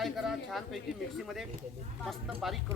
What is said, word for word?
काय करा, छानपैकी मिक्सीमध्ये मस्त बारीक